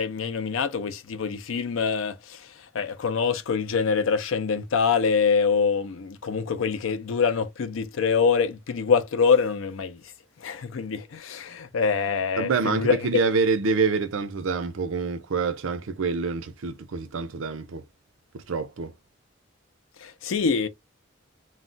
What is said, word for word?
Mi hai nominato questi tipi di film, eh, conosco il genere trascendentale o comunque quelli che durano più di tre ore, più di quattro ore non ne ho mai visti. Quindi eh, Vabbè, ma anche perché devi avere, devi avere tanto tempo comunque, c'è anche quello, non c'è più così tanto tempo, purtroppo. Sì,